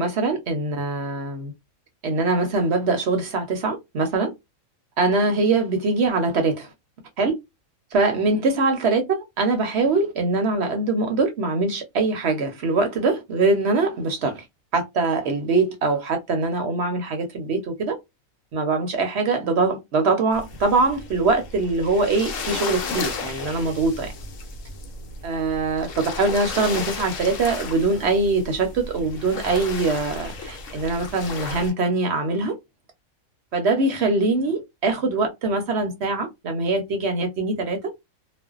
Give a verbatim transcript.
مثلًا إن إن أنا مثلًا بابدأ شغل الساعة تسعة مثلًا، أنا هي بتيجي على تلاتة حلو؟ فمن تسعة لتلاتة أنا باحاول إن أنا على قد ما أقدر ما أعملش أي حاجة في الوقت ده غير إن أنا باشتغل، حتى البيت أو حتى إن أنا أقوم أعمل حاجات في البيت وكده، ما باعملش أي حاجة ده ده ده ده طبعًا طبعًا في الوقت اللي هو إيه، فيه شغل كتير، يعني إن أنا مضغوطة يعني. آآ فباحاول إن أنا أشتغل من تسعة لتلاتة بدون أي تشتُّت أو بدون أي آه، إن أنا مثلًا مهام تانية أعملها، فده بيخلّيني آخُد وقت مثلًا ساعة لمّا هي تيجي يعني هي بتيجي تلاتة